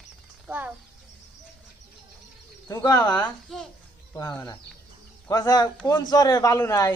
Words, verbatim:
তুমি কো বাবা কো বাবা না কথা কোন চরে বালু নাই